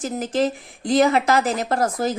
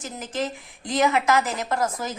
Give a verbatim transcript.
चिन्ह के लिए हटा देने पर रसोई